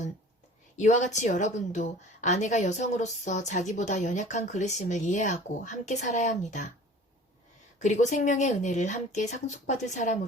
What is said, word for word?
이와 같이 여러분도 아내가 여성으로서 자기보다 연약한 그릇임을 이해하고 함께 살아야 합니다. 그리고 생명의 은혜를 함께 상속받을 사람으로